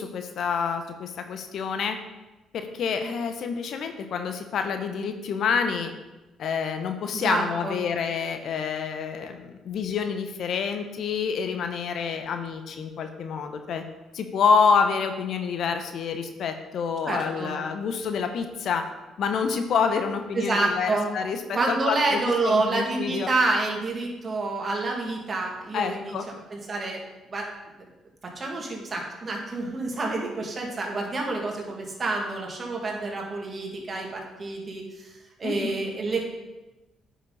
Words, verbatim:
su questa su questa questione, perché, eh, semplicemente quando si parla di diritti umani, ehm, non possiamo Esatto. avere, ehm, visioni differenti e rimanere amici in qualche modo. Cioè, si può avere opinioni diversi rispetto Certo. al gusto della pizza, ma non si può avere un'opinione diversa Esatto. rispetto al Quando fatto che si ledono la omicidio dignità e il diritto alla vita, io inizio a Ecco. pensare: "Gua d facciamoci un sa un attimo un esame di coscienza, guardiamo le cose come stanno, lasciamo perdere la politica, i partiti, e e le